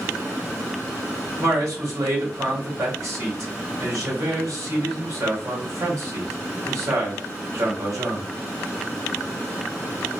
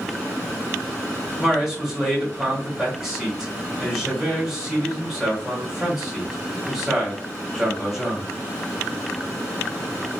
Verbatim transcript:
Morris was laid upon the back seat, and Javert seated himself on the front seat beside Jean Valjean.